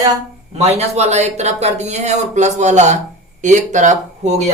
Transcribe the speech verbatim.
Minus वाला एक तरफ कर दिए हैं और प्लस वाला एक तरफ हो गया।